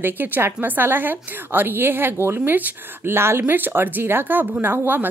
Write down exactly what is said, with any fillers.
देखिए चाट मसाला है और ये है गोल मिर्च, लाल मिर्च और जीरा का भुना हुआ